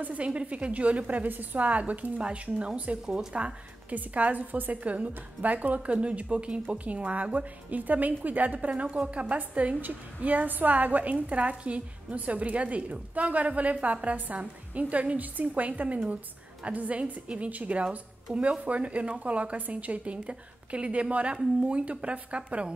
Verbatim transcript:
Você sempre fica de olho para ver se sua água aqui embaixo não secou, tá? Porque se caso for secando, vai colocando de pouquinho em pouquinho água. E também cuidado para não colocar bastante e a sua água entrar aqui no seu brigadeiro. Então agora eu vou levar para assar em torno de cinquenta minutos a duzentos e vinte graus. O meu forno eu não coloco a cento e oitenta, porque ele demora muito para ficar pronto.